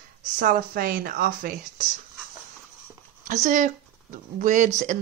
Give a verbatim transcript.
cellophane off it. There's a words in